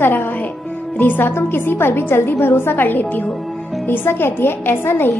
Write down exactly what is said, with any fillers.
कर रहा है। रीसा, तुम किसी पर भी जल्दी भरोसा कर लेती हो। रीसा कहती है, ऐसा नहीं